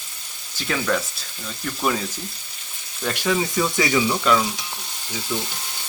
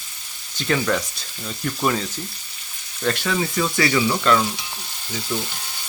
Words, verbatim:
Chicken breast cube করে নিয়েছি। তো একসাথে নিচ্ছি হচ্ছে এই জন্য, কারণ যেহেতু